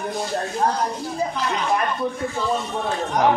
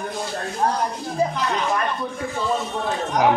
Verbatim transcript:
কাজ করতে কেমন করা যাবে।